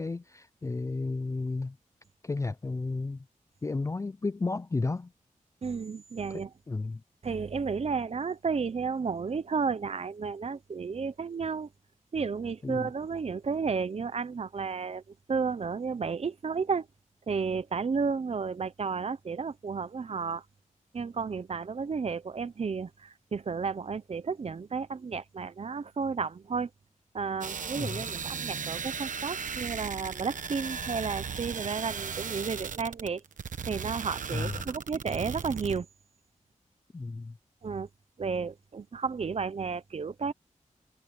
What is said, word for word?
cái cái cái nhạc như em nói Beatbox gì đó. Ừm, dạ, dạ. Ừm. Thì em nghĩ là đó tùy theo mỗi thời đại mà nó sẽ khác nhau. Ví dụ ngày xưa đối với những thế hệ như anh hoặc là xưa nữa như bảy x sáu x á, thì cải lương rồi bài chòi đó sẽ rất là phù hợp với họ. Nhưng còn hiện tại đối với thế hệ của em thì thực sự là bọn em sẽ thích những cái âm nhạc mà nó sôi động thôi. À, ví dụ như những cái âm nhạc của các fan pop như là Blackpink hay là G-Dragon chuẩn bị về Việt Nam nè, thì nó họ sẽ thu hút giới trẻ rất là nhiều. Ừ. Về không chỉ vậy mà kiểu cái